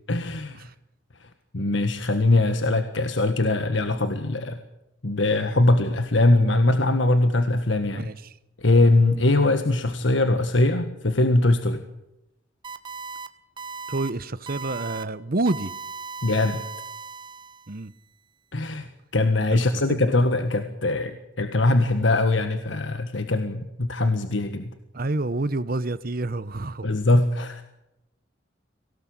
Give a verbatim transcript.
مش خليني أسألك سؤال كده ليه علاقة بال بحبك للأفلام، المعلومات العامة برضو بتاعت الأفلام يعني. ماشي. إيه إيه هو اسم الشخصية الرئيسية في فيلم توي ستوري؟ توي الشخصية الر- آه، وودي. جامد. مم. كان الشخصية دي كانت واخدة كانت كان واحد بيحبها قوي يعني، فتلاقيه كان متحمس بيها جدا. ايوه، وودي وباز يطير بالظبط.